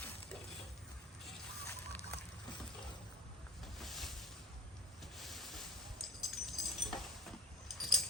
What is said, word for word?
(no speech)